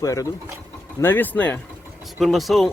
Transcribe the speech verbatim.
Попереду навісне з примусовим